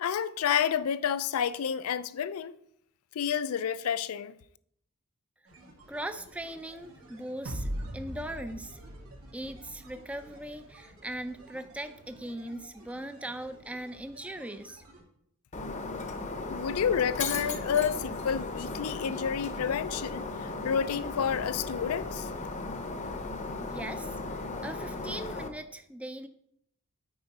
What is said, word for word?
I have tried a bit of cycling and swimming. Feels refreshing. Cross training boosts endurance, aids recovery, and protect against burnt out and injuries. Would you recommend a simple weekly injury prevention routine for uh, students? Yes, a fifteen minute daily